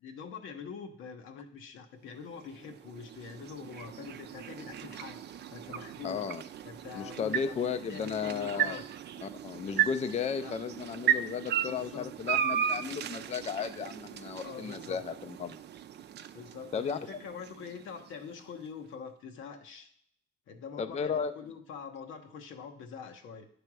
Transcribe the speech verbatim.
لان هم بيعملوه ب... ب- مش بيعملوه هو بيحبه، مش بيعملوه هو فاهم اللي انت هتعمل عشان حد، فانت مخنوق. اه، فانت مش تقضية بتطبخ واجب ده، انا بتعمل اه. اه مش جوزي جاي فلازم نعمل له الغدا بسرعة مش عارف إيه. لا، بالظبط. احنا بنعمله بمزاج عادي يا عم، احنا اه واخدين نزاهة بالظبط. في المطبخ. بالظبط، طب يا عم، والفكره برضه ان انت ما بتعملوش كل يوم فما بتزهقش، انما طب هما ايه بيعملوه رأيك؟ كل يوم فالموضوع بيخش معاهم بزهق شويه.